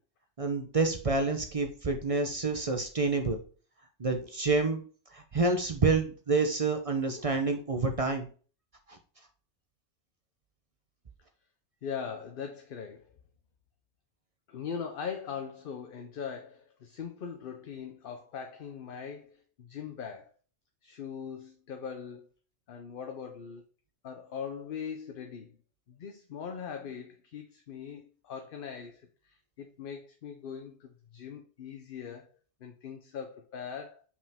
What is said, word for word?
And this balance keep fitness uh, sustainable. The gym helps build this uh, understanding over time. Yeah, that's correct. You know, I also enjoy the simple routine of packing my gym bag. Shoes, towel, and water bottle are always ready. This small habit keeps me organized. It makes me going to the gym easier when things are prepared.